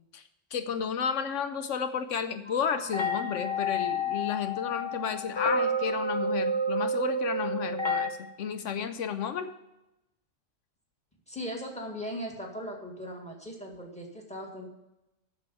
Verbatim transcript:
que cuando uno va manejando solo porque alguien, pudo haber sido un hombre, pero el, la gente normalmente va a decir, ah, es que era una mujer. Lo más seguro es que era una mujer, van a decir. Y ni sabían si era un hombre. Sí, eso también está por la cultura machista, porque es que Estados Unidos